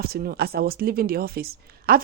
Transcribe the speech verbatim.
afternoon as I was leaving the office. Having